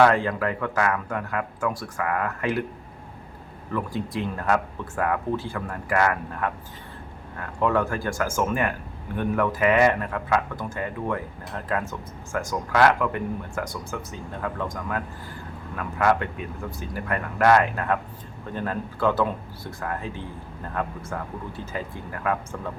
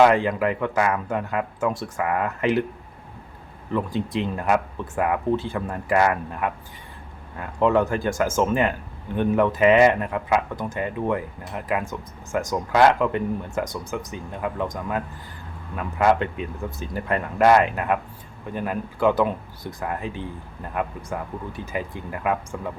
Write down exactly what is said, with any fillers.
อย่างไรก็ตามนะครับต้องศึกษาให้ลึกลงจริงๆนะครับปรึกษาผู้ที่ชำนาญการนะครับเพราะเราถ้าจะสะสมเนี่ยเงินเราแท้นะครับพระก็ต้องแท้ด้วยนะครับการสะสมพระก็เป็นเหมือนสะสมทรัพย์สินนะครับเราสามารถนำพระไปเปลี่ยนเป็นทรัพย์สินในภายหลังได้นะครับเพราะฉะนั้นก็ต้องศึกษาให้ดีนะครับปรึกษาผู้รู้ที่แท้จริงนะครับสำหรับ